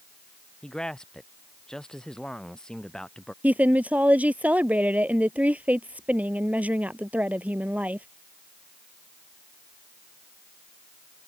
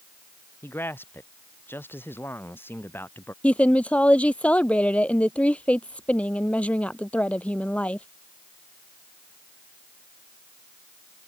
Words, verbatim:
He grasped it, just as his lungs seemed about to burst. Heathen mythology celebrated it in the three fates spinning and measuring out the thread of human life.